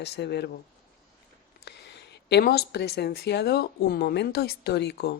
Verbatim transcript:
ese verbo. Hemos presenciado un momento histórico.